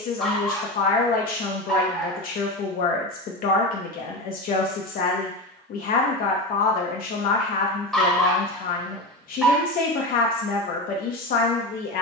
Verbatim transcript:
Places in which the firelight shone bright by the cheerful words, but darkened again, as Joe said sadly, "We haven't got father, and shall not have him for a long time." She didn't say perhaps never, but each silently